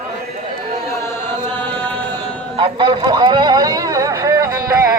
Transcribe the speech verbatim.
أما الفقراء